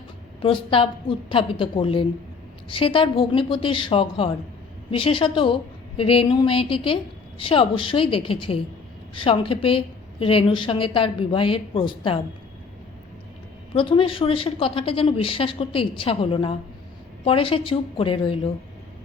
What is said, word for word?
প্রস্তাব উত্থাপিত করলেন। সে তার ভগ্নিপতির স্বঘর, বিশেষত রেণু মেয়েটিকে সে অবশ্যই দেখেছে। সংক্ষেপে রেণুর সঙ্গে তার বিবাহের প্রস্তাব। প্রথমে সুরেশের কথাটা যেন বিশ্বাস করতে ইচ্ছা হলো না, পরে সে চুপ করে রইল।